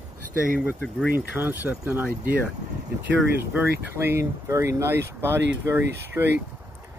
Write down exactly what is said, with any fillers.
Staying with the green concept and idea. Interior is very clean, very nice, body is very straight.